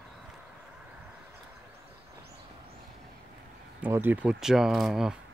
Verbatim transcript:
어디 보자.